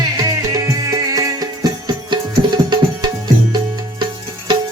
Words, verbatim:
(no speech)